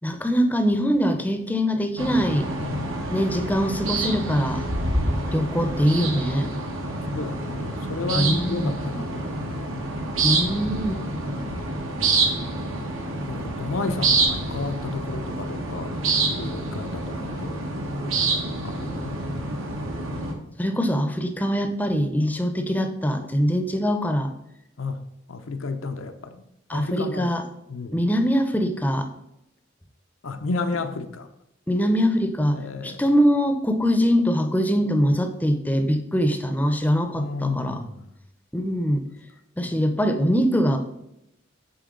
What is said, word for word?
なかなか日本では経験ができない、ね、時間を過ごせるから旅行っていいよね。そうだね。それは良かったな。うん。マイさんが変わったところとかあるか、それこそアフリカはやっぱり印象的だった。全然違うから。あ、アフリカ行ったんだ、やっぱり。アフリカ、うん、南アフリカ。あ、南アフリカ。南アフリカ、えー、人も黒人と白人と混ざっていてびっくりしたな。知らなかったから。うん。だし、やっぱりお肉が